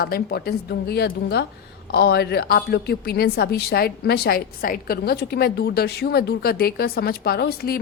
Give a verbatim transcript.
ज़्यादा इंपॉर्टेंस दूंगी या दूंगा, और आप लोग के ओपिनियंस अभी शायद मैं शायद साइड करूँगा, क्योंकि मैं दूरदर्शी हूँ, मैं दूर का देख कर समझ पा रहा हूँ, इसलिए